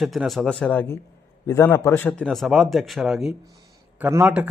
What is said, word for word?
ಪರಿಷತ್ತಿನ ಸದಸ್ಯರಾಗಿ, ವಿಧಾನ ಪರಿಷತ್ತಿನ ಸಭಾಧ್ಯಕ್ಷರಾಗಿ, ಕರ್ನಾಟಕ